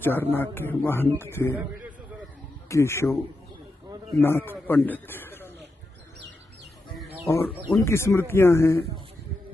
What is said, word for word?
चारना के महंत थे केशव नाथ पंडित और उनकी स्मृतियां हैं